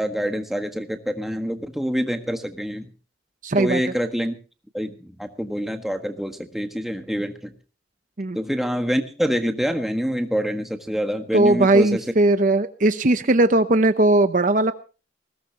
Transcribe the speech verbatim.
Guidance आगे चलकर करना है हम लोग को, तो वो भी देख कर सकेंगे। सही तो बात एक है। रख लेंगे भाई, आपको बोलना है तो आकर बोल सकते हैं ये चीजें इवेंट में। हम्म। तो फिर हाँ, वेन्यू का देख लेते हैं यार, वेन्यू इंपॉर्टेंट है सबसे ज्यादा, तो वेन्यू में थोड़ा भाई सा से। फिर इस चीज के लिए तो अपन को बड़ा वाला